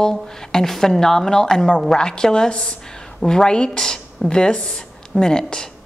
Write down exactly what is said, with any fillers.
and phenomenal and miraculous right this minute.